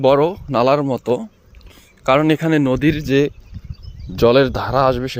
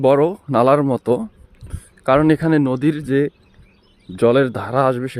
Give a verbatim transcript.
বড় নালার মতো, কারণ এখানে নদীর যে জলের ধারা আসবে